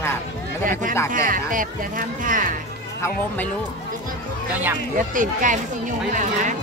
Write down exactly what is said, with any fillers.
ครับแล้วก็เป็นคนตากแดดนะแต่จะทำค่ะเขาโฮมไม่รู้เจ้าหยำเดี๋ยวตีนไก่มันจะยุ่งนะ